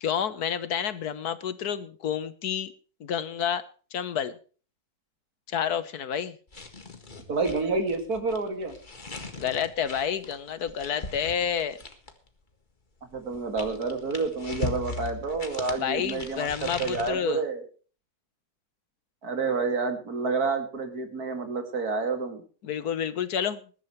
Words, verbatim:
क्यों? मैंने बताया ना, ब्रह्मपुत्र, गोमती, गंगा, चंबल, चार ऑप्शन है भाई। तो भाई गंगा ही है इसका फिर, और क्या? गलत है भाई, गंगा तो गलत है। अच्छा तुम बता दो सर, फिर तुम्हें ज्यादा बताया तो आज भाई ब्रह्मपुत्र। अरे भाई आज लग रहा है आज पूरे जीतने के मतलब से आए हो तुम। बिल्कुल बिल्कुल, चलो